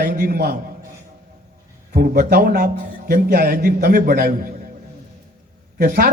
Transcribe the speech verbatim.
એન્જિનમાં થોડું બતાવો ને આપ, કેમ કે આ એન્જિન તમે બનાવ્યું છે કે સારું